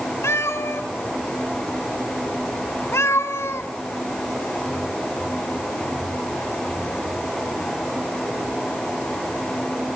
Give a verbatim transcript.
(no speech)